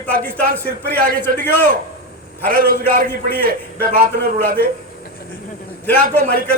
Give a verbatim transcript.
पाकिस्तान सिर पर ही आगे चढ़ गयो, हरे रोजगार की पड़ी है, बात में रुला दे को मरी कर